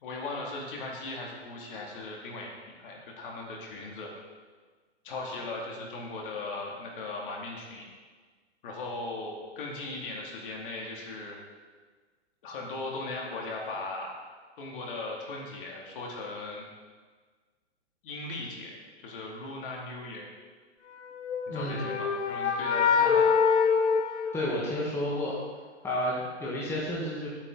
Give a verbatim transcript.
我也忘了是纪梵希还是古奇还是另外一个品牌，就他们的裙子抄袭了就是中国的那个马面裙，然后更近一点的时间内，就是很多东南亚国家把中国的春节说成阴历节，就是 Lunar New Year， 你知道这些吗？然后对他看了，对，我听说过啊、有一些甚至就